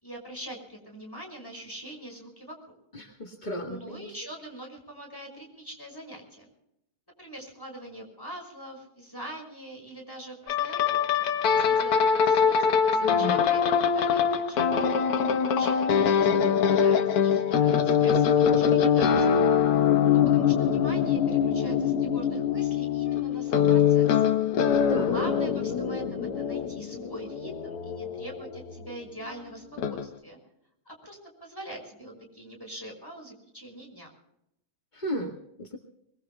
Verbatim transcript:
и обращать при этом внимание на ощущения и звуки вокруг. Странно. Ну и еще для многих помогает ритмичное занятие. Например, складывание пазлов, вязание или даже простая музыка. Если делать это осознанно и замечать при этом детали, со временем общее восприятие меняется и становится красивее, чем мне кажется. Ну, потому что внимание переключается с тревожных мыслей именно на сам процесс. Так. Главное во всем этом — это найти свой ритм и не требовать от себя идеального спокойствия, а просто позволять себе вот такие небольшие паузы в течение дня. Хм.